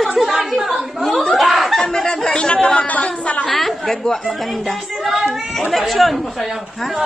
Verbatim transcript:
Pinakamagpang sa lahat. Gagwa maganda. Election. Ha?